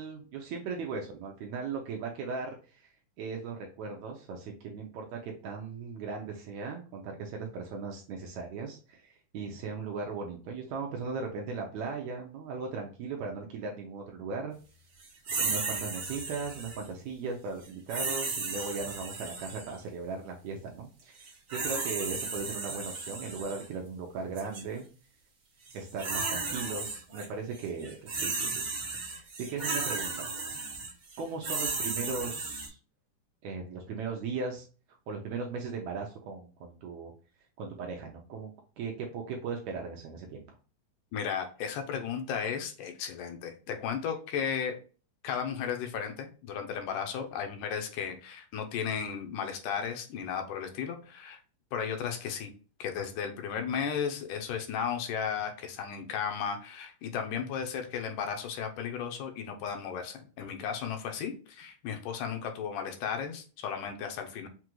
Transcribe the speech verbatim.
yo siempre digo eso, ¿no? Al final lo que va a quedar es los recuerdos, así que no importa qué tan grande sea, contar que sean las personas necesarias y sea un lugar bonito. Yo estaba pensando de repente en la playa, ¿no? Algo tranquilo para no alquilar ningún otro lugar, unas cuantas mesitas, unas cuantas sillas para los invitados y luego ya nos vamos a la casa para celebrar la fiesta, ¿no? Yo creo que eso puede ser una buena opción en lugar de alquilar un local grande, estar más tranquilos. Me parece que sí, sí, sí. Y que es una pregunta. ¿Cómo son los primeros, eh, los primeros días o los primeros meses de embarazo con, con tu, con tu pareja, ¿no? ¿Cómo, qué, qué, pu- qué puedo esperar en ese, en ese tiempo? Mira, esa pregunta es excelente. Te cuento que cada mujer es diferente durante el embarazo. Hay mujeres que no tienen malestares ni nada por el estilo, pero hay otras que sí, que desde el primer mes eso es náusea, que están en cama y también puede ser que el embarazo sea peligroso y no puedan moverse. En mi caso no fue así. Mi esposa nunca tuvo malestares, solamente hasta el final.